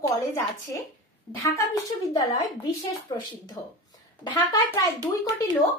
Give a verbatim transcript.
College আছে ঢাকা বিশ্ববিদ্যালয় বিশেষ প্রসিদ্ধ। ঢাকায় প্রায় দুই কোটি লোক